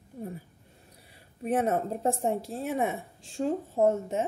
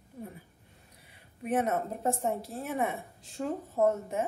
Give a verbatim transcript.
Mana. Bu yana birpasdan keyin yana shu holda